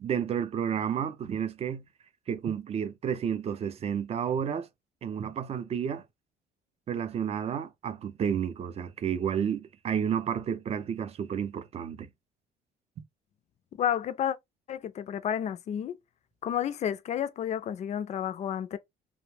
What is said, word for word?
dentro del programa tú tienes que, que cumplir trescientas sesenta horas en una pasantía relacionada a tu técnico, o sea que igual hay una parte práctica súper importante. Wow, qué padre que te preparen así. Como dices, que hayas podido conseguir un trabajo antes